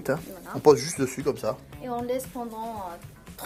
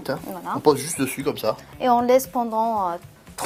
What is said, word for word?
Voilà. On pose juste dessus comme ça. Et on laisse pendant